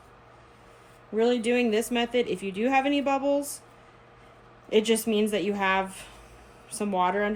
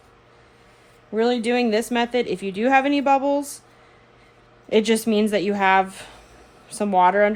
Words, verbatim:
Really doing this method, if you do have any bubbles, it just means that you have some water under